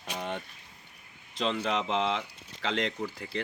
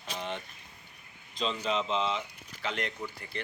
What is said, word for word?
চন্দ্রা বা কালিয়াকৈর থেকে